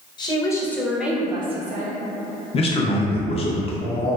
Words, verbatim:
She wishes to remain with us, he said. Mister Knightley was a tall,